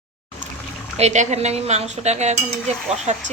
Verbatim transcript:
এই দেখেন আমি মাংসটাকে এখন যে কষাচ্ছি